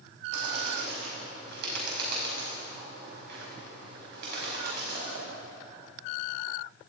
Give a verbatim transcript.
(no speech)